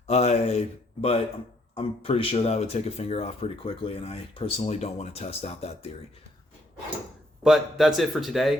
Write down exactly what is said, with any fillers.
I, but I'm, I'm pretty sure that would take a finger off pretty quickly, and I personally don't want to test out that theory. But that's it for today.